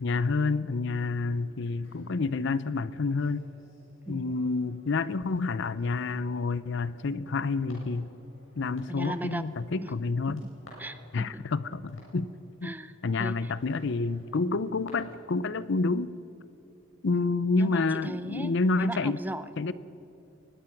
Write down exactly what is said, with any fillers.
nhà hơn, ở nhà thì cũng có nhiều thời gian cho bản thân hơn. Ừm, thực ra thì cũng không hẳn là ở nhà ngồi ờ, chơi điện thoại hay gì, thì làm Ở nhà làm số bài tập. sở thích của mình thôi. Không, không. Ở nhà làm Thế bài tập nữa thì cũng cũng cũng có cũng có lúc cũng đúng. Ừm, nhưng nhưng mà chị mà thấy ấy, nếu nói mấy bạn chạy học giỏi chạy